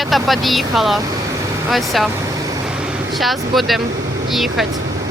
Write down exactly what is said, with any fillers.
Я під'їхала. Ось. Зараз будемо їхати.